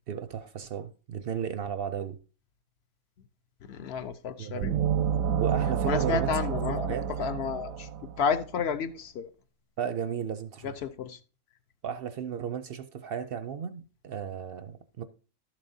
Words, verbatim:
يبقى تحفة سوا، الاتنين لاقين على بعض أوي. لا ما اتفرجتش عليه. وأحلى وانا فيلم سمعت رومانسي عنه، في ها انا افتكر حياتك. انا ش- كنت عايز اتفرج عليه بس لا جميل، لازم ما جاتش تشوفه. الفرصة. وأحلى فيلم رومانسي شفته في حياتي عموما، آه